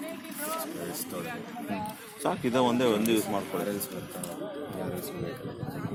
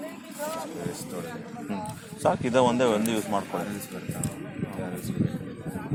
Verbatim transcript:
ಸಾಕು, ಇದು ಒಂದೇ ಒಂದು ಯೂಸ್ ಮಾಡ್ಕೊಳ್ಳಿ.